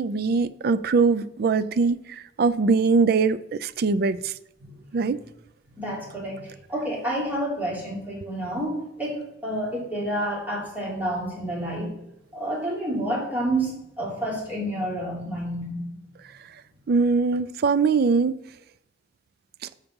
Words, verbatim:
we uh, prove worthy of being their stewards, right? That's correct. Okay, I have a question for you now. Like, uh, if there are ups and downs in the life, uh, tell me what comes uh, first in your uh, mind. Mm, for me,